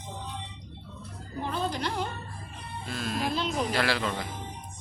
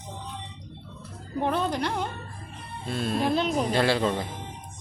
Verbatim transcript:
বড় হবে না ও হুম ঝাল ঝাল করবে